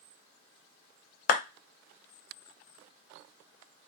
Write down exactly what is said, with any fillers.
(no speech)